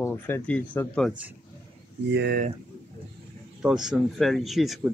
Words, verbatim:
Fetiți toți, e, toți sunt fericiți cu